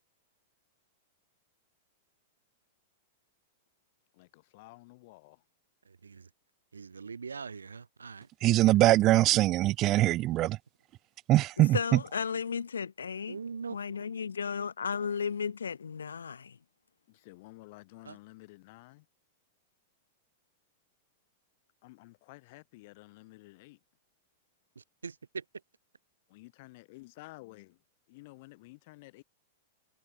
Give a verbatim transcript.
Like a fly on the wall. He's, he's gonna leave me out here, huh? All right. He's in the background singing. He can't hear you, brother. So unlimited eight. Why don't you go unlimited nine? You said when will I join unlimited nine? I'm I'm quite happy at unlimited eight. When you turn that eight sideways, you know when it, when you turn that eight